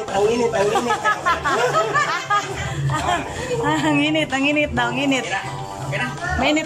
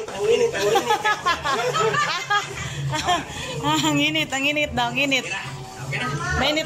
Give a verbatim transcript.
Ang init, ang init. Ang init, ang init daw, ang init. Mainit.